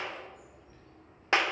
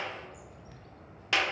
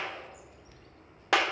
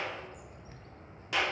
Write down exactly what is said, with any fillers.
(no speech)